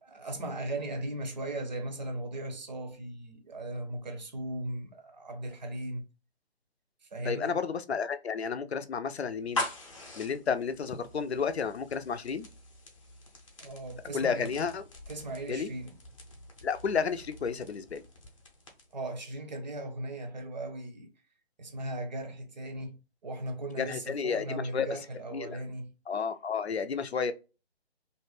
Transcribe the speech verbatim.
اسمع اغاني قديمه شويه زي مثلا وضيع الصافي، آه، ام كلثوم، عبد الحليم. طيب انا فاهمني. برضو بسمع اغاني، يعني انا ممكن اسمع مثلا لمين؟ من اللي انت من اللي انت ذكرتهم دلوقتي، انا ممكن اسمع شيرين اه، كل بتسمع ايه؟ اغانيها بتسمع ايه بالنسبه لي. لشيرين؟ لا، كل اغاني شيرين كويسه بالنسبه لي. اه، شيرين كان ليها اغنيه حلوه قوي اسمها جرح تاني، واحنا كنا جرح لسه تاني هي فوقنا قديمه من شويه بس الجرح جميله. الاولاني. اه اه، هي قديمه شويه.